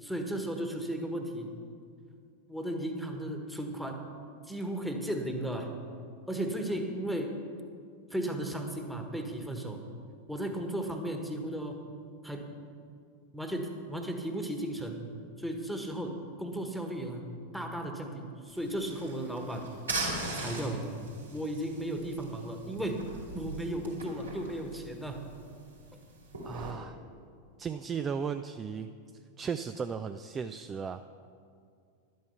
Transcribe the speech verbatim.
所以这时候就出现一个问题，我的银行的存款几乎可以见零了，而且最近因为非常的伤心嘛，被提分手，我在工作方面几乎都还完全完全提不起精神，所以这时候工作效率啊大大的降低，所以这时候我的老板裁掉了，我已经没有地方忙了，因为我没有工作了，又没有钱了。啊，经济的问题确实真的很现实啊。